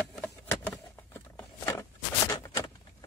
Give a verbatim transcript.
(no speech)